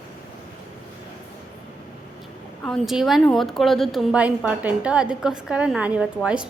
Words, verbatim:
ಅವನ ಜೀವನ ಓದ್ಕೊಳ್ಳೋದು ತುಂಬ ಇಂಪಾರ್ಟೆಂಟು. ಅದಕ್ಕೋಸ್ಕರ ನಾನಿವತ್ತು ವಾಯ್ಸ್